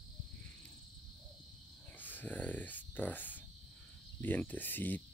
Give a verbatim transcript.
O sea, estas vientecitas.